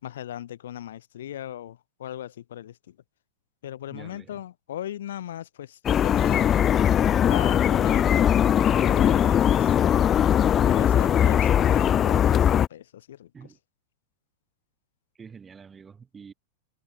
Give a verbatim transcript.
más adelante con una maestría o, o algo así por el estilo. Pero por el ya momento, veo. Hoy nada más, pues... pesos y ricos. Qué genial, amigo. Y